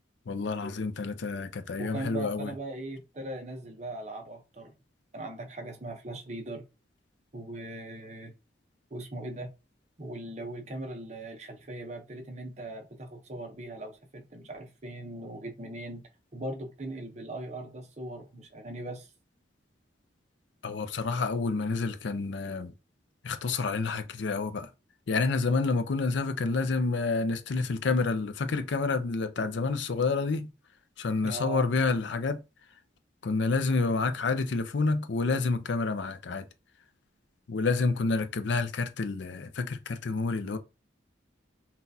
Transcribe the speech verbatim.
والله العظيم ثلاثة كانت أيام وكان بقى حلوة ابتدى أوي. بقى ايه ابتدى ينزل بقى العاب اكتر. كان عندك حاجه اسمها فلاش ريدر و... واسمه ايه ده، وال... والكاميرا ال- الخلفيه بقى ابتديت ان انت بتاخد صور بيها لو سافرت مش عارف فين وجيت منين، وبرضه بتنقل بالاي ار ده الصور مش اغاني بس. هو بصراحة أول ما نزل كان آه، اختصر علينا حاجات كتير أوي بقى. يعني احنا زمان لما كنا نسافر كان لازم آه، نستلف الكاميرا ال- فاكر الكاميرا بتاعت زمان الصغيرة دي عشان نصور اه. بيها الحاجات. كنا لازم يبقى معاك عادي تليفونك ولازم الكاميرا معاك عادي. ولازم كنا نركب لها الكارت ال- فاكر كارت الميموري اللي هو